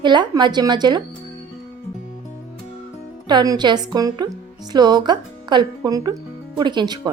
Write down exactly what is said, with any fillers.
ఇలా మధ్య మధ్యలో టర్న్ చేసుకుంటూ స్లోగా కలుపుకుంటూ ఉడికించుకోండి.